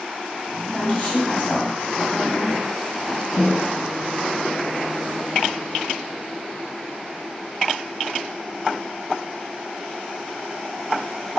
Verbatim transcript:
Maldito.